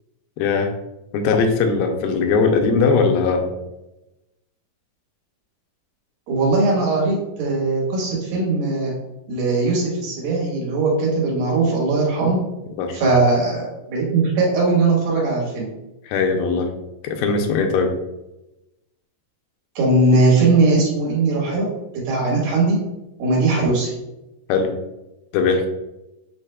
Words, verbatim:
يا انت ليك في ال- في الجو القديم ده ولا؟ والله أنا قريت آه، قصة فيلم آه، ليوسف السباعي اللي هو الكاتب المعروف الله يرحمه. الله يرحمه. فبقيت مشتاق قوي إن أنا أتفرج على الفيلم. هايل والله. ك- فيلم اسمه ايه طيب؟ كان آه، فيلم اسمه إني راحلة بتاع عماد حمدي ومديحة يسري. حلو. ده بيحكي